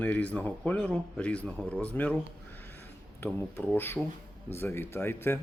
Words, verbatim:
Вони різного кольору, різного розміру, тому прошу, завітайте.